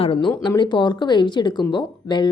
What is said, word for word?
മറന്നു, നമ്മൾ ഈ പോർക്ക് വേവിച്ചെടുക്കുമ്പോൾ വെള്ളം